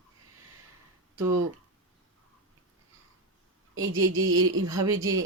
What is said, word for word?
তো এই যে যে এইভাবে যে